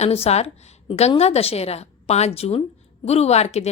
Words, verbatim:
अनुसार गंगा दशहरा पाँच जून गुरुवार के दिन